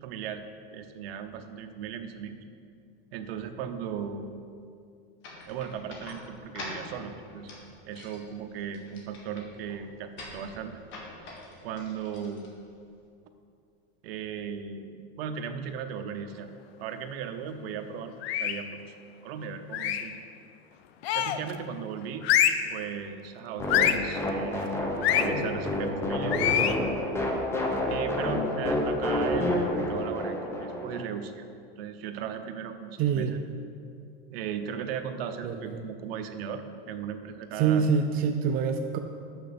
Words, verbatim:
familiar, extrañaba bastante a mi familia, a mis amigos. Entonces cuando, eh, bueno, aparte también fue porque vivía solo, entonces eso como que fue un factor que, que afectó bastante. Cuando, eh, bueno, tenía muchas ganas de volver y decía, ahora que me gradúe voy a probar la vida profesional en Colombia, a ver cómo me siento. Efectivamente, cuando volví, pues, a otra vez, regresar a mi familia. Eh, pero o sea, acá el trabajo laboral en Colombia es muy reducido. Entonces, yo trabajé primero como seis meses. Sí, Eh, y creo que te había contado, ¿cierto? Que como, como diseñador en una empresa sí, acá. sí, sí, tú me habías